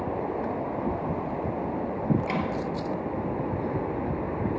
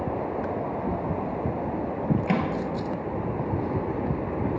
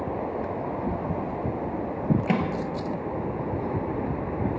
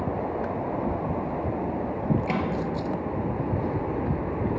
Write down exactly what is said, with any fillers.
(no speech)